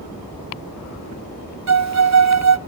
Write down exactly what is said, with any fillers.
(no speech)